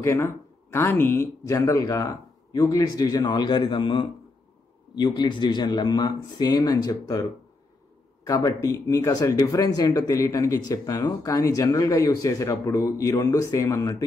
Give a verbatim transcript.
ఓకేనా. కానీ జనరల్గా Euclid's division algorithm, Euclid's division lemma same అని చెప్తారు. కాబట్టి మీకు అసలు డిఫరెన్స్ ఏంటో తెలియటానికి చెప్పాను. కానీ జనరల్గా యూజ్ చేసేటప్పుడు ఈ రెండు సేమ్ అన్నట్టు